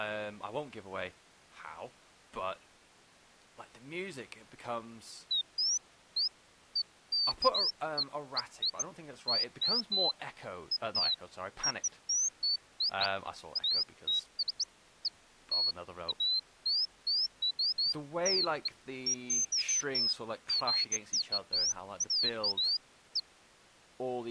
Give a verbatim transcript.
Um, I won't give away how, but like the music, it becomes. I put a, um, erratic, but I don't think that's right. It becomes more echo, uh, not echo, sorry, panicked. Um, I saw echo because of another note. The way like the strings sort of like clash against each other, and how like the build, all the